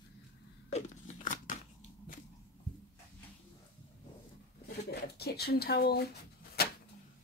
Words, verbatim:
A little bit of kitchen towel.